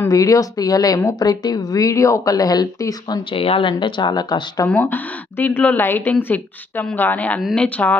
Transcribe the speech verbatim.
Videos తీయలేము. ప్రతి video ఒకళ్ళ help తీసుకొని చేయాలంటే చాలా కష్టము. దీంట్లో లైటింగ్ సిస్టమ్ కానీ అన్నీ చాలా